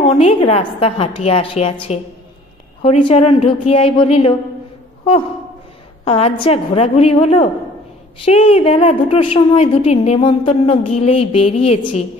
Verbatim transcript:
অনেক রাস্তা হাঁটিয়া আসিয়াছে। হরিচরণ ঢুকিয়াই বলিল, ওহ, আজ যা ঘোরাঘুরি হলো! সেই বেলা দুটোর সময় দুটি নেমন্তন্ন গিলেই বেরিয়েছি,